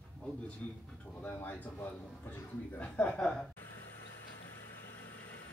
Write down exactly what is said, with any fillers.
Mauduci to ba za mu yi ta ba project mi da